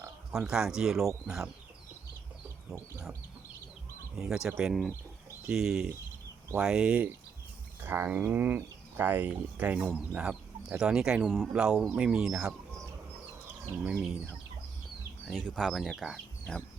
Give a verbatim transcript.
ค่อนข้างที่รกนะครับรกนะครับนี่ก็จะเป็นที่ไว้ขังไก่ไก่หนุ่มนะครับแต่ตอนนี้ไก่หนุ่มเราไม่มีนะครับไม่มีนะครับอันนี้คือภาพบรรยากาศนะครับ